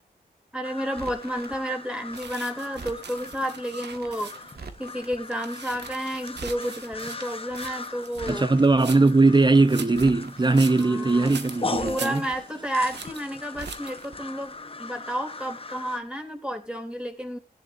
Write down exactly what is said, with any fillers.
अरे मेरा बहुत मन था, मेरा प्लान भी बना था दोस्तों के साथ, लेकिन वो किसी के एग्जाम्स आ गए हैं, किसी को कुछ घर में प्रॉब्लम है, तो वो अच्छा, मतलब आपने तो पूरी तैयारी कर ली थी जाने के लिए, तैयारी कर ली थी पूरा। मैं तो तैयार थी, मैंने कहा बस मेरे को तुम लोग बताओ कब कहाँ आना है, मैं पहुंच जाऊंगी, लेकिन